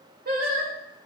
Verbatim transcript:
(no speech)